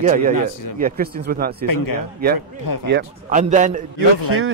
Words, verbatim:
Yeah, yeah, yeah. Nazism. Yeah, Christians with Nazism. Bingo. Yeah, perfect. Yeah. And then you Lovely. accuse